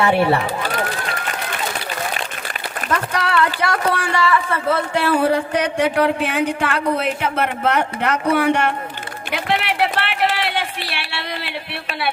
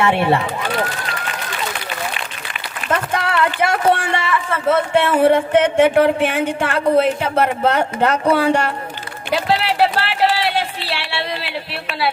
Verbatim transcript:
दस्ता चाकुआं दा असां बोलते हूं रस्ते ते टुर पियां जिथा अगु वही टबर डाकुआं दा डब्बे में डब्बा डब्बे लस्सी आई लव यू मेरे प्यू को